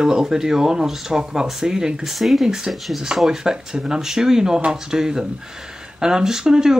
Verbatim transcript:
A little video on, I'll just talk about seeding, because seeding stitches are so effective and I'm sure you know how to do them. And I'm just going to do